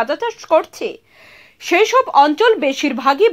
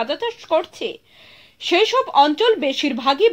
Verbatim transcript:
যাতায়াত করছে সেসব অঞ্চল বেশিরভাগই